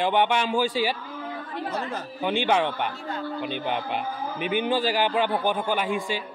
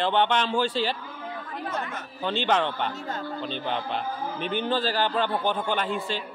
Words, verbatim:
দেওবাৰৰ পৰা আৰম্ভ হৈছে ইয়াত শনিবাৰৰ পৰা শনিবাৰৰ পৰা বিভিন্ন জেগাৰ পৰা ভকতসকল আহিছে